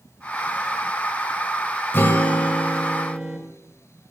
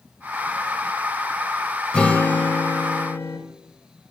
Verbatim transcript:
(no speech)